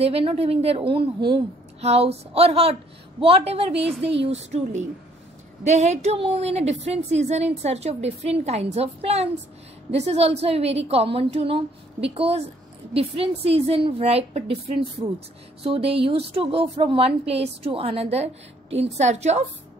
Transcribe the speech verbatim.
They were not having their own home, house or hut, whatever ways they used to live. They had to move in a different season in search of different kinds of plants. This is also very common to know, because different season ripe different fruits. So they used to go from one place to another in search of